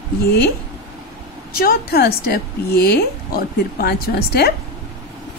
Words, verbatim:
ये, चौथा स्टेप ये और फिर पांचवा स्टेप